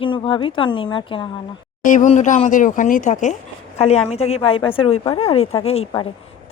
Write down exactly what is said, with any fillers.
কোনোভাবেই তো আর নেমে আর কেনা হয় না। এই বন্ধুটা আমাদের ওখানেই থাকে, খালি আমি থাকি বাইপাসের ওই পারে আর এ থাকে এই পারে।